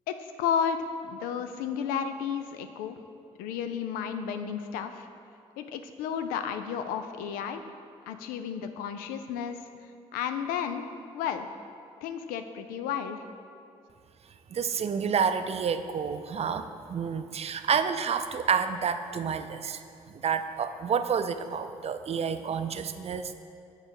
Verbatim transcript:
It's called The Singularities Echo. Really mind bending stuff. It explored the idea of A I achieving the consciousness, and then, well, things get pretty wild. The Singularity Echo, huh? Hmm. I will have to add that to my list. That uh, what was it about the A I consciousness?